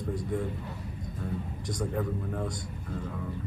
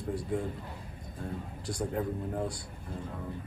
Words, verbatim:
plays good, and just like everyone else. And, um,